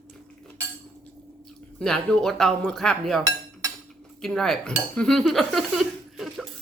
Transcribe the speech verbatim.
อยากดูอดเอามือคาบเดียวกินได้